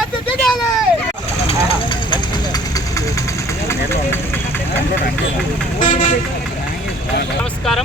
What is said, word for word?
నమస్కారం.